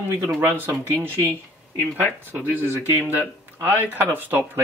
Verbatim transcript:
We're going to run some Genshin Impact. So this is a game that I kind of stopped playing.